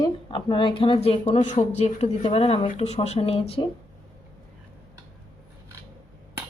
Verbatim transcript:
আপনারা এখানে যে কোনো সবজি একটু দিতে পারেন, আমি একটু শসা নিয়েছি।